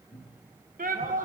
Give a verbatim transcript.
(no speech)